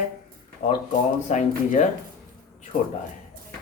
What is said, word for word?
और कौन सा इंटीजर छोटा है।